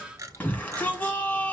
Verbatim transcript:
Come on!